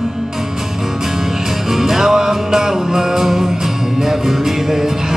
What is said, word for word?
Now I'm not alone, I never even